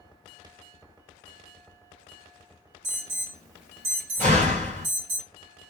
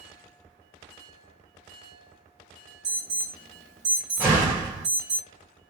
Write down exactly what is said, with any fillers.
(no speech)